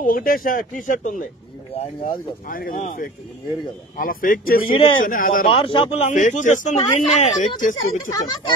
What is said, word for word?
ఒకటే T shirt ఉంది, ఆయన కాదు కదా, అలా ఫేక్ చేసి బార్ షాపులు అన్ని చూపిస్తుంది, ఫేక్ చేసి చూపించు.